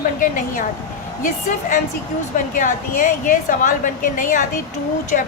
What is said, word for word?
बन के नहीं आती, ये सिर्फ एमसीक्यूज़ बन के आती हैं, ये सवाल बन के नहीं आती। To chapter